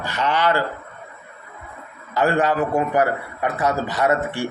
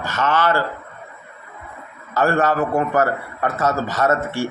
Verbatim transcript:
भार अभिभावकों पर अर्थात भारत की